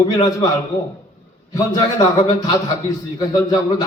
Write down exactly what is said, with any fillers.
고민하지 말고 현장에 나가면 다 답이 있으니까 현장으로 나